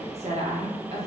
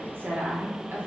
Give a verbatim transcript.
secara